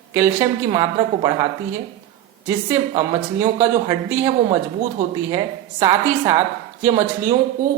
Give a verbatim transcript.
Calcium की मात्रा को बढ़ाती है, जिससे मछलियों का जो हड्डी है वो मजबूत होती है। साथ ही साथ ये मछलियों को